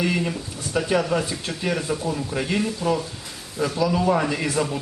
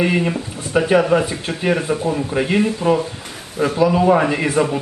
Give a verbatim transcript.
Стаття двадцять чотири Закону України про планування і забудову.